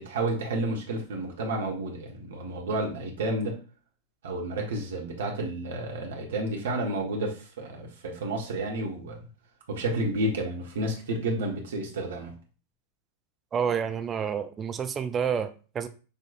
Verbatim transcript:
بتحاول تحل مشكلة في المجتمع موجودة. يعني موضوع الأيتام ده أو المراكز بتاعة ال- الأيتام دي فعلا موجودة في في في مصر يعني، و- وبشكل كبير كمان، وفي ناس كتير جدا بتسيء استخدامها. اه يعني انا المسلسل ده كذا